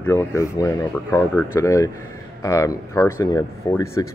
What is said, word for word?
Angelica's win over Carter today. Um, Carson, he had forty-six